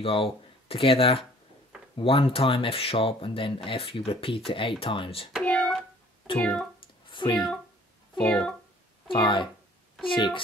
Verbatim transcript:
go together, one time F sharp, and then F you repeat it eight times. Two, three, four, five, six.